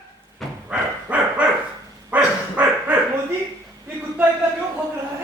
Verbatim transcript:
मोदी, ये कुत्ता इतना क्यों भौंक रहा है?